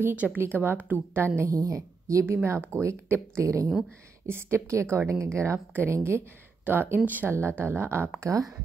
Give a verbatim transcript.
भी चपली कबाब टूटता नहीं है। ये भी मैं आपको एक टिप दे रही हूँ। इस टिप के अकॉर्डिंग अगर आप करेंगे तो इंशाल्लाह ताला आपका